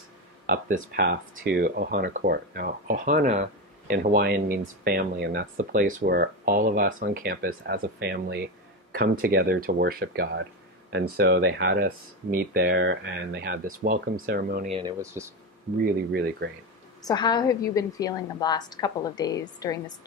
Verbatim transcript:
up this path to Ohana Court. Now, Ohana in Hawaiian means family, and that's the place where all of us on campus as a family come together to worship God. And so they had us meet there, and they had this welcome ceremony, and it was just really, really great. So how have you been feeling the last couple of days during this